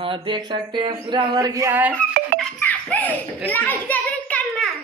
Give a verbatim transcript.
हाँ देख सकते हैं पूरा मर गया है।